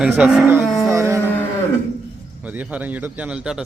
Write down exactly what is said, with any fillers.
ਸਤਿ ਸ਼੍ਰੀ ਅਕਾਲ ਜੀ ਸਾਰਿਆਂ ਨੂੰ। ਵਧੀਆ ਫਾਰਮ YouTube ਚੈਨਲ ਤੁਹਾਡਾ